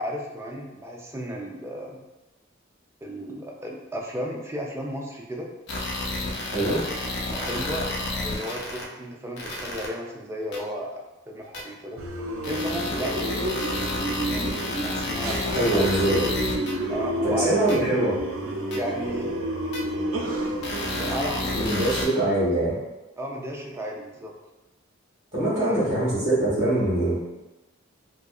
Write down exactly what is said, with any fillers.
عارف كمان بحس ان ال- ال- الافلام، في افلام مصري كده ايوه. حلوه، اللي هو تحس ان فعلا بتتفرج عليها مثلا زي اللي هو فيلم الحريفه ده. في افلام مصري لا بجد تحسها حلوه بجد. آه وعارف تحسها حلوه. يعني على حسب مبيبقاش ليك الفيلم. عادي يعني. اه مديهاش ريت عالي بالظبط. طب ما انت عندك يا عم سلسله افلام